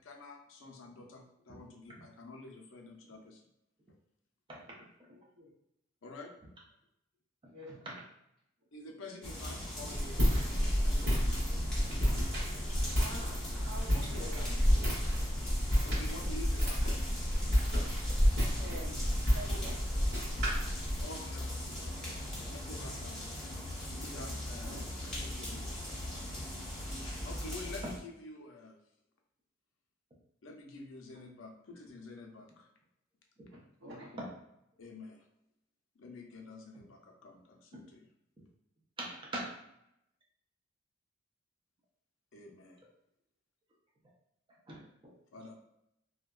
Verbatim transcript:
Ghana sons and daughters that I want to give, I can always refer them to that person. Alright? Yes. Is the person in man or Zenith Bank. Put it in Zenith Bank. Okay. Amen. Let me get that Zenith Bank account and send to you. Amen. Father,